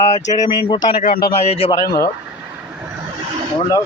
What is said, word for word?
ചെറിയ മീൻ കൂട്ടാനൊക്കെ ഉണ്ടെന്നാണ് ചേച്ചി പറയുന്നത്. അതുകൊണ്ട്